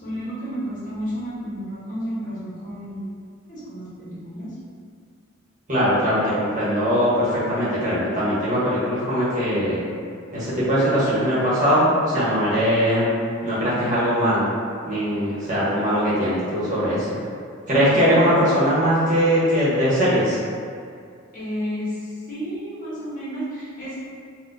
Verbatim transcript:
Soy algo que me cuesta mucho mantener la concentración con, pues, con las películas. Claro, claro, te comprendo perfectamente, créeme. También tengo películas con las que ese tipo de situaciones me ha pasado. O sea, no eres, no creas que es algo malo, ni sea algo malo que tienes tú sobre eso. ¿Crees que eres una persona más que, que de series? Eh, sí, más o menos. Es